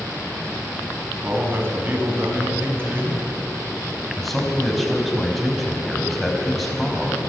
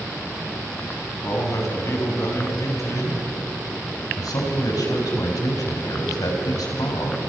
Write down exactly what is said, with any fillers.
All of the people done anything to him? Something that strikes my attention here is that this fog